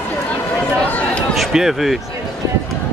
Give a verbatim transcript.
śpiewy.